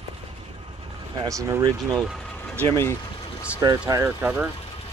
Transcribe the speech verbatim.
That's an original Jimmy spare tire cover.